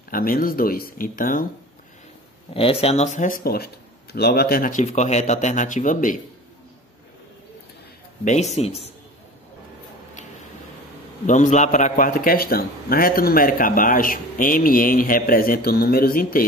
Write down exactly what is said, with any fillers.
a menos dois. Então, essa é a nossa resposta. Logo, a alternativa correta é a alternativa B. Bem simples. Vamos lá para a quarta questão. Na reta numérica abaixo, M e N representam números inteiros.